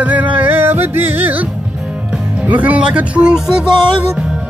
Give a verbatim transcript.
than I ever did. Looking like a true survivor.